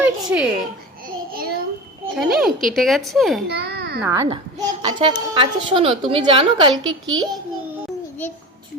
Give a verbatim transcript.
হয়েছে? এখানে কেটে গেছে? না না। আচ্ছা আচ্ছা শোনো, তুমি জানো কালকে কি?